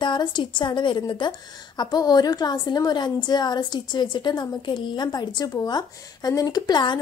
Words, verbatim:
എട്ടാറ് സ്റ്റിച്ചാണ് വരുന്നത്. അപ്പോൾ ഓരോ ക്ലാസ്സിലും ഒരു അഞ്ച് ആറ് സ്റ്റിച്ച് വെച്ചിട്ട് നമുക്കെല്ലാം പഠിച്ചു പോവാം എന്നെനിക്ക് പ്ലാൻ